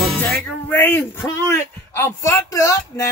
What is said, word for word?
Take a ray and call it. I'm fucked up now.